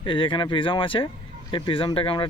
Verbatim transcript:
এই যে এখানে প্রিজম আছে, এই প্রিজমটাকে আমরা